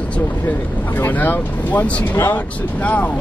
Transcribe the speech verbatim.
It's okay. okay. Going out. Once he locks it down.